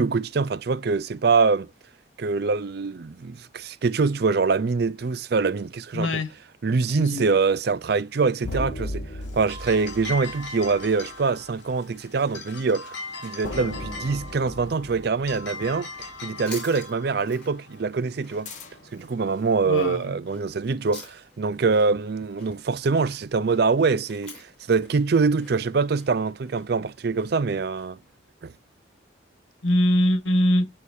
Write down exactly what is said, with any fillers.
au quotidien. Enfin, tu vois que c'est pas euh, que, la- que c'est quelque chose, tu vois, genre la mine et tout. Enfin, la mine, qu'est-ce que je raconte? Ouais. L'usine, c'est euh, c'est un travail dur, et cetera. Tu vois, c'est... Enfin, j'ai travaillé avec des gens et tout qui avaient, euh, je sais pas, cinquante, et cetera. Donc je me dis, euh, ils devaient être là depuis dix, quinze, vingt ans. Tu vois, et carrément, il y en avait un. Il était à l'école avec ma mère à l'époque. Il la connaissait, tu vois. Parce que du coup, ma maman euh, Waouh. a grandi dans cette ville, tu vois. Donc, euh, donc forcément, c'était en mode, ah ouais, c'est, ça doit être quelque chose et tout. Tu vois, je sais pas, toi, si t'as un truc un peu en particulier comme ça, mais. euh, Hmm, hmm.